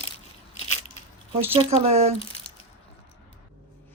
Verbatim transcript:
Hoşça kalın.